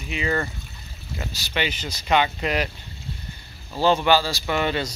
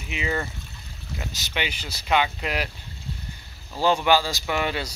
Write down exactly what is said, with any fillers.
Here, got the spacious cockpit. What I love about this boat is